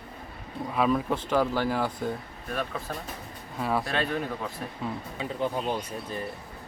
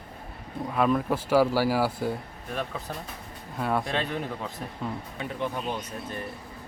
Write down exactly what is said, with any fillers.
হারমের coaster liner আছে, result করছে না? হ্যাঁ আছে, প্রাইজ উইনই তো করছে। হুম, পয়েন্টের কথা বলছে যে